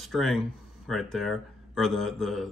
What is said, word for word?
string right there, or the, the